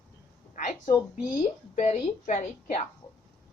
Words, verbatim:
right? So be very, very careful.